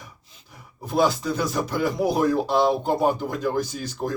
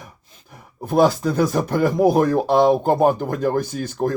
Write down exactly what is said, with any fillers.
власне, не за перемогою, а у командування російського